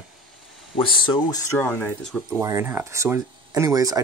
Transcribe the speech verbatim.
was so strong that I just ripped the wire in half. So anyways, I